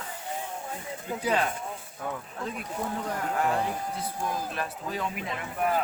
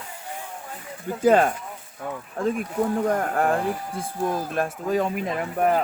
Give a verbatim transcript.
Bika. Oh. Aduh, kikon mo ka, Rick Dispo glass to. Yung minaramba.